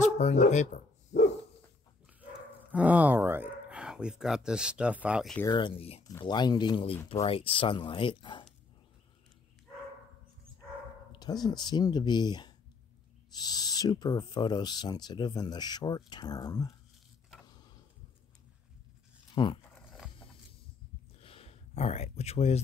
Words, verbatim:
Burn the paper. All right, we've got this stuff out here in the blindingly bright sunlight. It doesn't seem to be super photosensitive in the short term. Hmm. All right, which way is